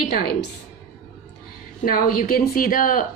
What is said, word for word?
times. Now you can see the